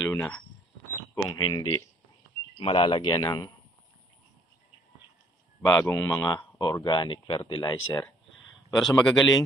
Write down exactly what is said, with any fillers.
luna kung hindi malalagyan ng bagong mga organic fertilizer. Pero sa magagaling,